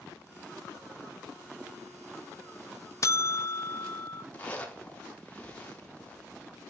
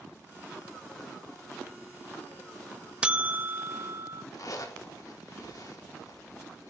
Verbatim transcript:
(no speech)